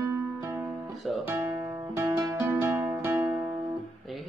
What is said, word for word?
So